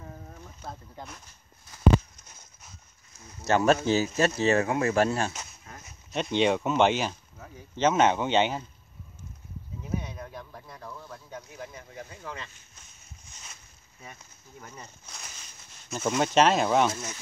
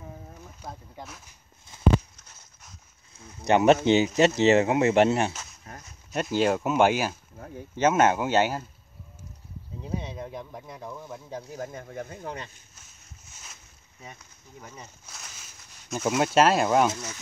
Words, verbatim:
Trồng ít nhiều, ít nhiều cũng bị bệnh hả? Hả? Ít nhiều cũng bị hả? Giống nào cũng vậy hết. Như cái này rồi dầm bệnh nè, độ bệnh dầm với bệnh nè, dầm thấy ngon nè. Nè, với bệnh nè. Nó cũng có trái rồi phải không?